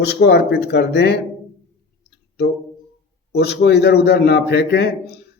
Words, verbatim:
उसको अर्पित कर दें, तो उसको इधर उधर ना फेंकें।